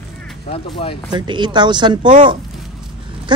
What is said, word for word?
thirty-eight thousand po.